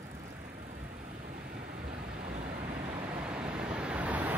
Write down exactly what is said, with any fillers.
(no speech)